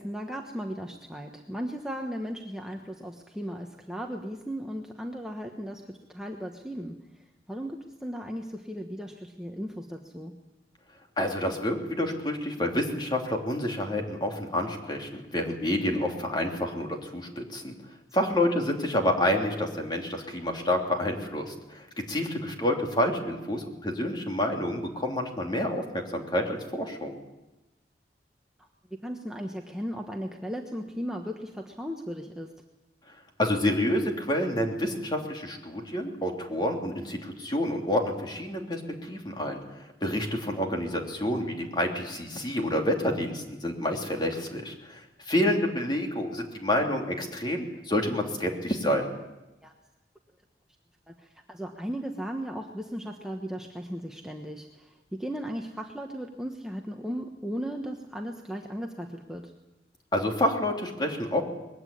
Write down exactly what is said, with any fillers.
Da gab es mal wieder Streit. Manche sagen, der menschliche Einfluss aufs Klima ist klar bewiesen und andere halten das für total übertrieben. Warum gibt es denn da eigentlich so viele widersprüchliche Infos dazu? Also das wirkt widersprüchlich, weil Wissenschaftler Unsicherheiten offen ansprechen, während Medien oft vereinfachen oder zuspitzen. Fachleute sind sich aber einig, dass der Mensch das Klima stark beeinflusst. Gezielte gestreute Falschinfos und persönliche Meinungen bekommen manchmal mehr Aufmerksamkeit als Forschung. Wie kann ich denn eigentlich erkennen, ob eine Quelle zum Klima wirklich vertrauenswürdig ist? Also seriöse Quellen nennen wissenschaftliche Studien, Autoren und Institutionen und ordnen verschiedene Perspektiven ein. Berichte von Organisationen wie dem I P C C oder Wetterdiensten sind meist verlässlich. Fehlende Belege sind die Meinung extrem, sollte man skeptisch sein. Ja, das ist ein guter Tipp auf jeden Fall. Also einige sagen ja auch, Wissenschaftler widersprechen sich ständig. Wie gehen denn eigentlich Fachleute mit Unsicherheiten um, ohne dass alles gleich angezweifelt wird? Also Fachleute sprechen ob